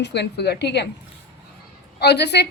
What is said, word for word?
Figure, ठीक है। और जैसे